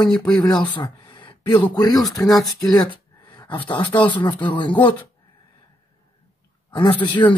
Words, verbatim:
не появлялся. Пил и курил с тринадцати лет. Остался на второй год. Анастасия